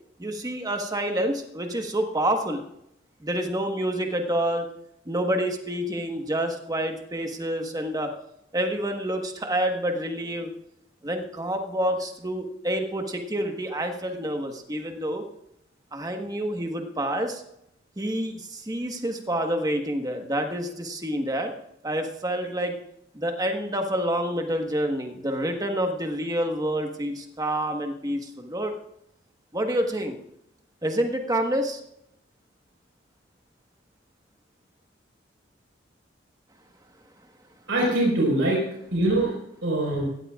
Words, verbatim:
You see a silence which is so powerful. There is no music at all, nobody speaking, just quiet faces, and uh, everyone looks tired but relieved. When cop walks through airport security, I felt nervous, even though I knew he would pass. He sees his father waiting there. That is the scene that I felt like the end of a long metal journey. The return of the real world feels calm and peaceful. Lord, what do you think? Isn't it calmness? I think too, like, you know, uh,